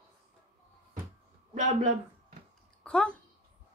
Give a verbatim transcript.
Bla bla. Kom.